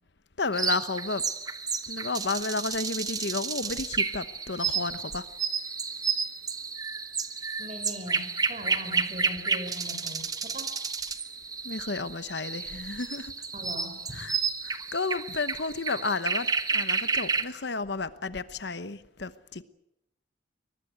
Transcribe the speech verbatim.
แต่เวลาเขาแบบนึกออกปะเวลาเขาใช้ชีวิตจริงๆเขาก็คงไม่ได้คิดแบบตัวละครเขาปะไม่แน่ถ้าเราอ่านหนังสือบางทีเอามาใช้ใช่ปะไม่เคยเอามาใช้เลยอ๋อก็เป็นพวกที่แบบอ่านแล้วก็อ่านแล้วก็จบไม่เคยเอามาแบบอะแดปใช้แบบจริง